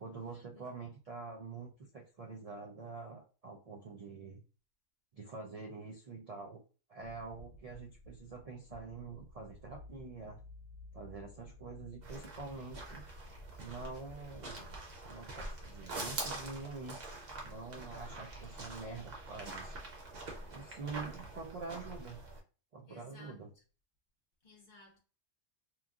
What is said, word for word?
quando você tua mente está muito sexualizada ao ponto de, de fazer isso e tal, é algo que a gente precisa pensar em fazer terapia, fazer essas coisas e principalmente não, não, não diminuir, não achar que você é merda por causa disso. E sim procurar ajuda. Procurar Exato. ajuda. Exato.